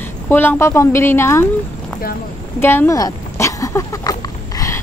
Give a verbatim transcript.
Kulang pa pambili ng gamot. Gamot.